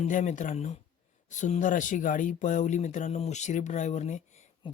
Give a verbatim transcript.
द्या मित्रांनो, सुंदर अशी गाडी पळवली मित्रांनो मुश्रीफ ड्रायव्हरने.